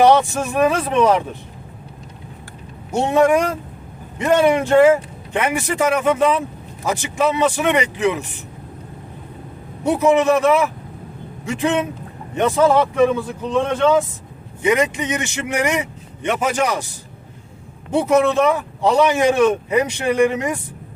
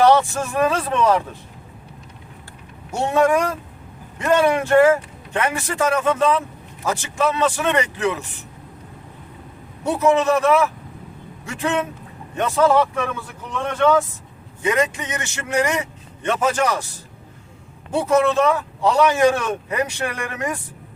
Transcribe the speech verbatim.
rahatsızlığınız mı vardır? Bunların bir an önce kendisi tarafından açıklanmasını bekliyoruz. Bu konuda da bütün yasal haklarımızı kullanacağız, gerekli girişimleri yapacağız. Bu konuda Alanya'lı hemşehrilerimiz